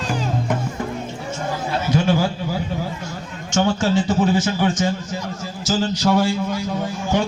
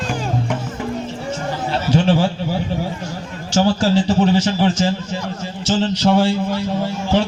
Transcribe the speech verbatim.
ধন্যবাদ। চমৎকার নৃত্য পরিবেশন করছেন। চলুন সবাই